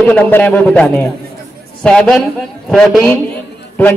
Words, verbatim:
जो नंबर है वो बताने हैं। Seven fourteen